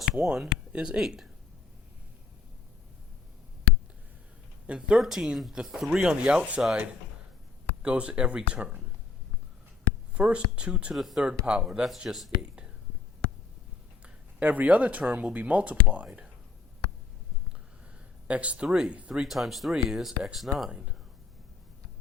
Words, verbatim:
one is eight. In thirteen, the three on the outside goes to every term. First, two to the third power, that's just eight. Every other term will be multiplied. x three, three times three is x nine.